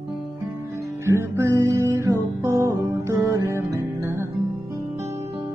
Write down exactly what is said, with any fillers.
Rupairo podore menna